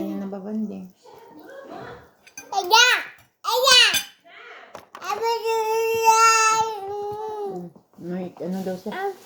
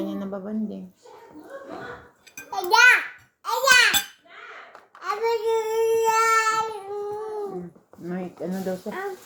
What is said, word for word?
Kanya nababanding. Aya! Aya! May ano daw sa...